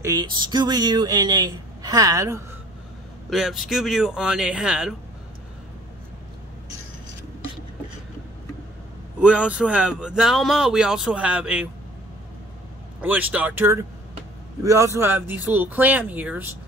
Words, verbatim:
a Scooby-Doo in a hat. We have Scooby-Doo on a hat. We also have Velma. We also have a witch doctor. We also have these little clam ears.